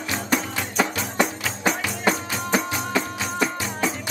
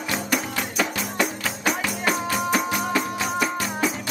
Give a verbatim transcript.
(no speech)